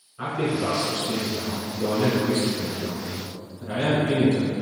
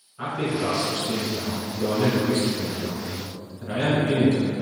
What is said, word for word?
Happy thoughts, you know, so I never reached it. And I am getting